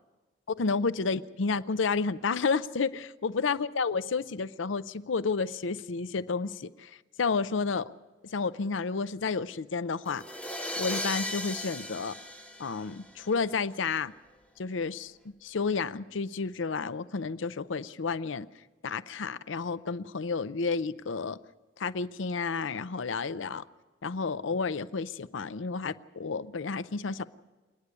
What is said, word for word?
我可能会觉得平常工作压力很大了，所以我不太会在我休息的时候去过度地学习一些东西。像我说的，像我平常如果实在有时间的话，我一般是会选择，嗯，除了在家就是休休养、追剧之外，我可能就是会去外面打卡，然后跟朋友约一个咖啡厅啊，然后聊一聊。然后偶尔也会喜欢因为我还我本人还挺喜欢小